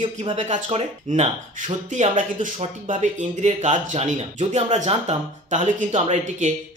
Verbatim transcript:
কিভাবে কাজ করে না, সত্যি আমরা কিন্তু সঠিকভাবে ইন্দ্রিয়ের কাজ জানি না। যদি আমরা জানতাম তাহলে কিন্তু আমরা এটিকে